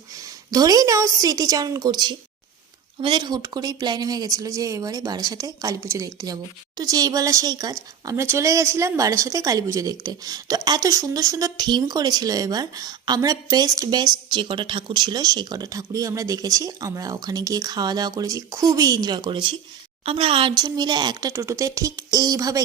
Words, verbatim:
ধরেই নাও স্মৃতিচারণ করছি। আমাদের হুট করেই প্ল্যান হয়ে গেছিলো যে এবারে বারাসাতে কালী পুজো দেখতে যাব। তো যেই বলা সেই কাজ, আমরা চলে গেছিলাম বারাসাতে কালী পুজো দেখতে। তো এত সুন্দর সুন্দর থিম করেছিল এবার। আমরা বেস্ট বেস্ট যে কটা ঠাকুর ছিল সেই কটা ঠাকুরই আমরা দেখেছি। আমরা ওখানে গিয়ে খাওয়া দাওয়া করেছি, খুবই এনজয় করেছি। আমরা আটজন মিলে একটা টোটোতে ঠিক এইভাবে